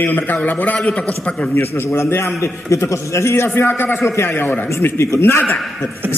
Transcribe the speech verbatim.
o mercado laboral, e outra cosa para que os niños non se mueran de hambre, e outra cosa así, e al final acabas lo que hai agora. Non me explico. Nada!